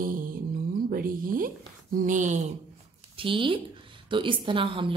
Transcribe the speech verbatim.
नून बड़ी है ने। ठीक, तो इस तरह हम